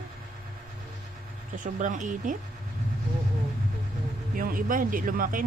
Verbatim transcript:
Sa sobrang init. Oo. Yung iba hindi lumaki.